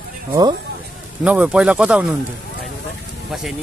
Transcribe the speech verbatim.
हो नभए पहिला कता हुनुहुन्थ्यो?